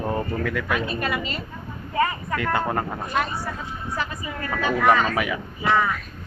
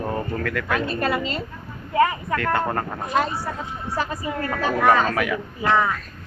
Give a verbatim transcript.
So, bumili pa yung tita ko ng ano. Isa kasi pang ulam mamaya.